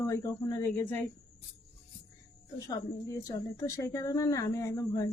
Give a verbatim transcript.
ওই কখনো রেগে যায়, তো সব মিলিয়ে চলে। তো সেই কারণে না আমি একদম ভয়